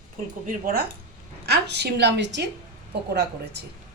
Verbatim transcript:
ফুলকপির বড়া আর শিমলা মির্চির পকোড়া করেছি।